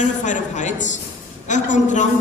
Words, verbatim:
terrified of heights. Er kwam drank